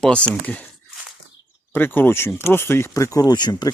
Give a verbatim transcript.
пасинки прикорочуємо, просто їх прикорочуємо.